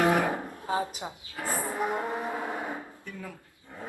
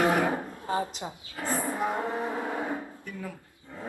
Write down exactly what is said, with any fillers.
আচ্ছা তিন নম্বর